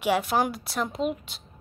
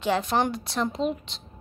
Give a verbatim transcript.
Okay, I found the temple.